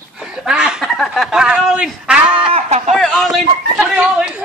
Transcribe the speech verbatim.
Put it all in! Put it all in! Put it all in!